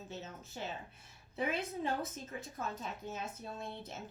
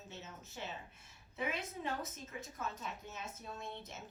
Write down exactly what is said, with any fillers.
they don't share. There is no secret to contacting us. You only need to enter